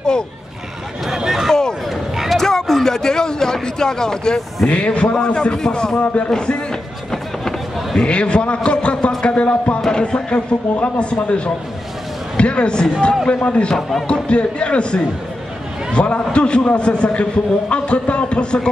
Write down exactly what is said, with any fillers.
Oh, oh, tiens, Bunda, tu es habité à Karaté. Et voilà, c'est le passement bien réussi. Et voilà, contre-attaque de la part de Sacré Foumou, ramassement des jambes. Bien réussi, tremblement des jambes, coup de pied, bien réussi. Voilà, toujours à ce Sacré Foumou. Entre-temps, après ce